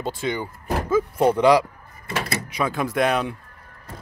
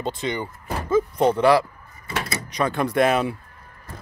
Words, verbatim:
able to boop, fold it up. Trunk comes down.